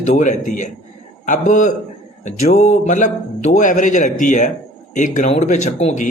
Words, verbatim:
दो रहती है। अब जो मतलब दो एवरेज रखती है एक ग्राउंड पे छक्कों की,